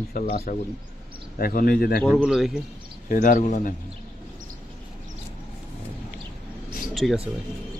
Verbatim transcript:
ইনশাআল্লাহ আশা করি। এখন এই যে দেখেন ওরগুলো দেখি, ফেদারগুলো দেখেন। ঠিক আছে ভাই।